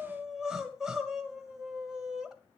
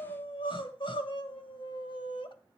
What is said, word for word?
(no speech)